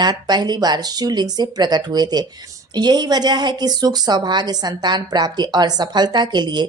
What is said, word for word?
नाथ पहली बार शिवलिंग से प्रकट हुए थे। यही वजह है कि सुख, सौभाग्य, संतान प्राप्ति और सफलता के लिए